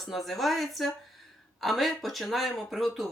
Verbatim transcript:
називається, а ми починаємо приготувати.